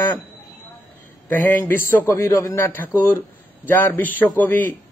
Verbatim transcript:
तेहें विश्वकवि Rabindranath Thakur jar विश्वकवि